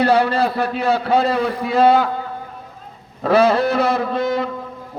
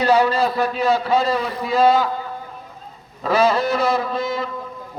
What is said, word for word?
लावण्यासाठी आखाड्यावरती राहुल अर्जुन